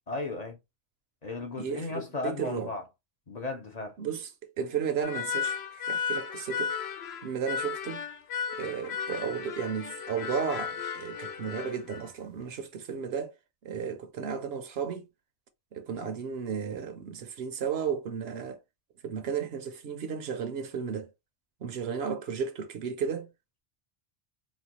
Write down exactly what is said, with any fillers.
ايوه ايوه، الجزئين يا يخرب اسطى بيت اجمل من الرعب. بعض، بجد فعلا. بص الفيلم ده انا ما انساش، احكي لك قصته. الفيلم ده انا شفته آه، بأوضاع يعني في اوضاع آه، كانت مرعبه جدا. اصلا انا شفت الفيلم ده آه، كنت انا قاعد انا واصحابي، آه، كنا قاعدين آه، مسافرين سوا، وكنا في المكان اللي احنا مسافرين فيه ده مشغلين الفيلم ده، ومشغلينه على بروجيكتور كبير كده.